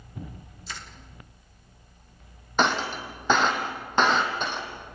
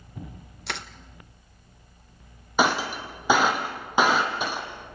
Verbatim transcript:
(no speech)